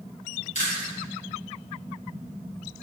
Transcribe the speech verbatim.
(no speech)